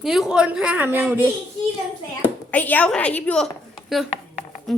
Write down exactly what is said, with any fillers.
นี่ทุกคนให้อาหารแมวหนูดิขี้เรืองแสงไอ้เอลขนาดยิบอยู่